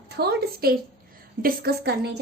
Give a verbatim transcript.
third stage discuss करने